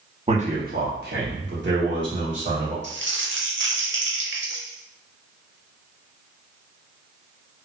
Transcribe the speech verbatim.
Twenty o'clock came, but there was no sign of